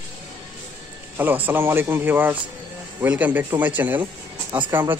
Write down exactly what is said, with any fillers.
Hello, আসসালামু আলাইকুম viewers, welcome back to my channel. আজকে আমরা